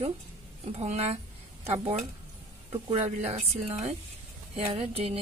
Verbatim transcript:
ভঙা টাবৰ টুকুৰাবিলাক আছিল নহয়, সেয়াৰে ড্ৰেইনেজ